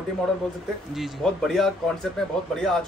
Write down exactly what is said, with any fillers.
Model बोल सकते हैं जी जी। बहुत बढ़िया कॉन्सेप्ट में, बहुत बढ़िया आज